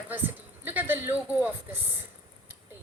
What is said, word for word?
University. Look at the logo of this day.